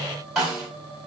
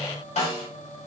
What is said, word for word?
(no speech)